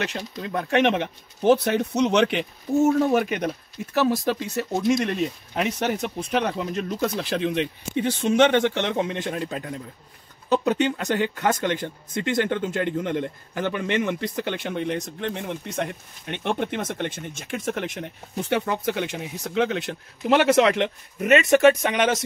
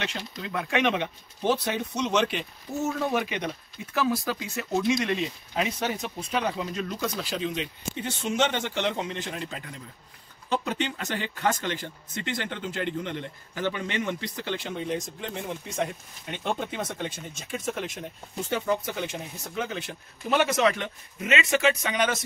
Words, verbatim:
तुम्ही बारकाईनं बघा, बोथ साइड फुल वर्क आहे, पूर्ण वर्क आहे त्याला, इतका मस्त पीस आहे, ओढणी दिलेली आहे. आणि सर ह्याचं पोस्टर दाखवा म्हणजे लुकच लक्षात येऊन जाईल. इथे सुंदर त्याचं कलर कॉम्बिनेशन आणि पॅटर्न आहे बघा. अप्रतिम असं हे खास कलेक्शन सिटी सेंटर तुमच्यासाठी घेऊन आलेलं आहे. आज आपण मेन वन पीसचं कलेक्शन बघितलं, हे सगळे मेन वन पीस आहेत आणि अप्रतिम असं कलेक्शन आहे. जॅकेटचं कलेक्शन आहे, नुसत्या फ्रॉकचं कलेक्शन आहे. हे सगळं कलेक्शन तुम्हाला कसं वाटलं? रेट सकट सांगणारा